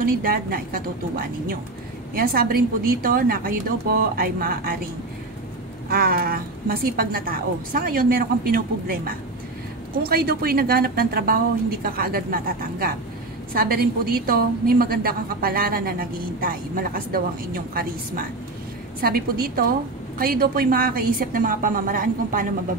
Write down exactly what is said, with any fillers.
oportunidad na ikatutuwa ninyo. Yan, sabi rin po dito na kayo daw po ay maaaring uh, masipag na tao. Sa ngayon, meron kang pinoproblema. Kung kayo daw po ay naghanap ng trabaho, hindi ka kaagad matatanggap. Sabi rin po dito, may maganda kang kapalaran na naghihintay. Malakas daw ang inyong karisma. Sabi po dito, kayo daw po ay makakaisip ng mga pamamaraan kung paano mababa